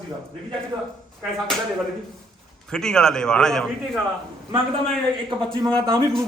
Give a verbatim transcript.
ਦੇਖੀ ਜਾ ਕਿਦਾ ਕੈਸਾ ਕਿਦਾ ਲੇਵਾ ਦੇਖੀ ਫਿਟਿੰਗ ਵਾਲਾ ਲੇਵਾ ਹਨਾ ਜਮ ਫਿਟਿੰਗ ਵਾਲਾ ਮੰਗਦਾ ਮੈਂ ਇੱਕ ਪੱਚੀ ਮੰਗਾ ਤਾਂ ਵੀ